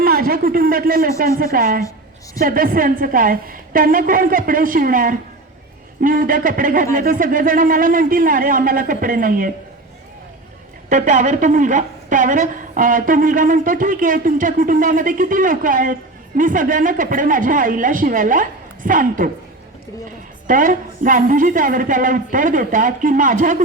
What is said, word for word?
माझ्या कुटुंबातल्या लोकांचं काय, सदस्यांचं काय, त्यांना कोण कपडे शिवणार? मी उद्या कपडे घातले तर सगळेजण मला म्हणतील ना, अरे आम्हाला कपडे नाहीये. तर त्यावर तो मुलगा त्यावर तो मुलगा म्हणतो, ठीक आहे, तुमच्या कुटुंबामध्ये किती लोक आहेत, मी सगळ्यांना कपडे माझ्या आईला शिवायला सांगतो. तर गांधीजी त्यावर त्याला उत्तर देतात की माझ्या